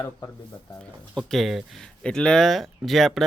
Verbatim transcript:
પર બી બતાવે. ઓકે, એટલે જે આપણે